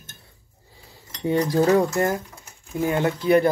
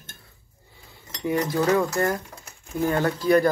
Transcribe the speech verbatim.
ये जोड़े होते हैं, इन्हें अलग किया जाता है।